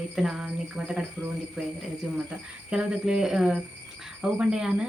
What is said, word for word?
ಇತ್ತು ನಿಕ್ಕ ಮತ್ತೆ ಕಟ್ಪುರು ಒಂದಿಪ್ಪು ರೆಸ್ಯೂಮ್ ಮತ್ತು ಕೆಲವುದಕ್ಕೆ ಅವು ಪಂಡ ಯಾನು